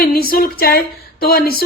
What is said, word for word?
निःशुल्क चाहे तो वह निःशुल्क